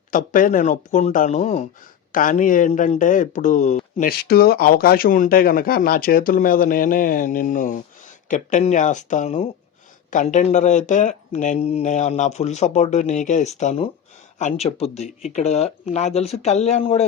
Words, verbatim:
తప్పే, నేను ఒప్పుకుంటాను. కానీ ఏంటంటే ఇప్పుడు నెక్స్ట్ అవకాశం ఉంటే కనుక నా చేతుల మీద నేనే నిన్ను కెప్టెన్ చేస్తాను. కంటెండర్ అయితే నేను నా ఫుల్ సపోర్ట్ నీకే ఇస్తాను అని చెప్పుద్ది. ఇక్కడ నాకు తెలిసి కళ్యాణ్ కూడా